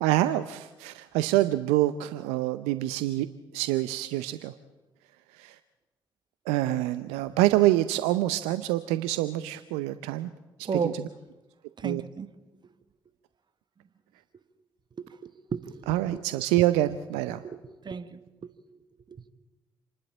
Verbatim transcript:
I have. I saw the book, uh, B B C series years ago. And uh, by the way, it's almost time, so thank you so much for your time speaking to me. Oh, thank you. All right, so see you again. Bye now. Thank you.